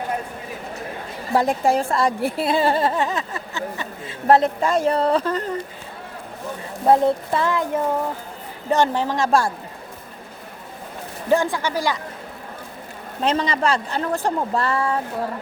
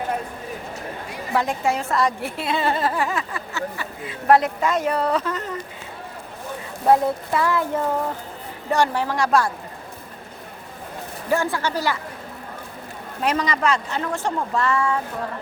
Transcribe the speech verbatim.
Balik tayo sa agi. Balik tayo. Balik tayo. Doon, may mga bag. Doon sa kabila. May mga bag. Ano gusto mo? Bag? Or